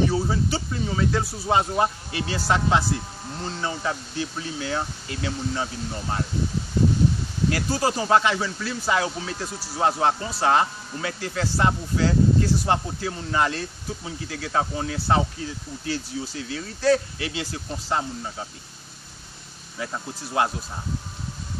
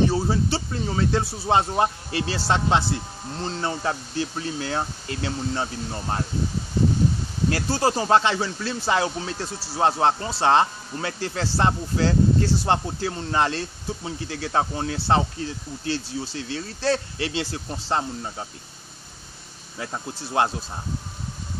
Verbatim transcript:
Yo joine tout plume yo mettel sous oiseau et bien ça qui passe moun nan t'a déplimé et bien moun nan vin normal. Mais tout autant pas ka joine plume ça pour mettre sous sous oiseau comme ça, pour mettre faire ça pour faire que ce soit côté moun aller, tout moun qui te geta connaît ça ou qui ou te dit c'est vérité et bien c'est comme ça moun nan capé. Mais ta côté oiseau ça.